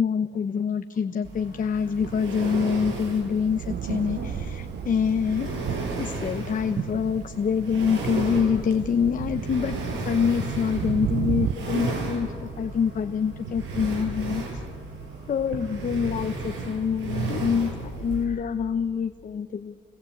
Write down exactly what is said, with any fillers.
mom could not keep the pet cats because they meant to be doing such an uh, it's like high works. They're going to be irritating, I think, but for me it's not going to be irritating. But I'm also fighting for them to get in my home. So it's been like such an uh, in, in the home is going to be